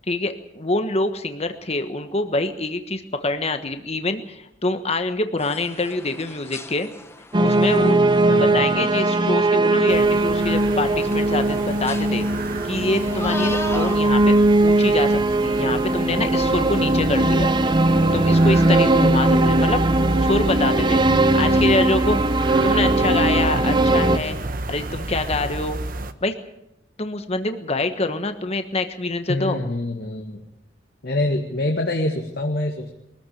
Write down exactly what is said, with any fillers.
ठीक है। वो उन लोग सिंगर थे, उनको भाई एक एक चीज पकड़ने आती थी। इवन तुम आज उनके पुराने इंटरव्यू देखो म्यूजिक के, उसमें वो बताएंगे जी शोज के, बोलो रियलिटी शोज के जब पार्टिसिपेंट्स आते थे बताते थे कि ये तुम्हारी ना टोन यहाँ पे ऊंची जा सकती है, यहाँ पे तुमने ना इस सुर को नीचे कर दिया, तुम इसको इस तरीके से घुमा सकते हो, मतलब सुर बताते थे। आज के जजों को तुमने अच्छा गाया, अच्छा है, अरे तुम क्या गा रहे हो भाई, तुम उस बंदे को गाइड करो ना, तुम्हें इतना एक्सपीरियंस है तो। हम्म हम्म, हम्म। मैंने मैं पता है ये सोचता हूँ, मैं सोच